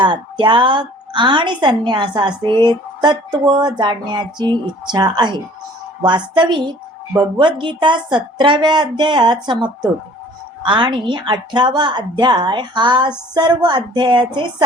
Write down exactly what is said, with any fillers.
त्याग आणि संन्यासाचे तत्व जाणण्याची इच्छा आहे. वास्तविक भगवद्गीता सतराव्या अध्यायात समाप्त होते आणि अठरावा अध्याय हा सर्व अध्यायाचे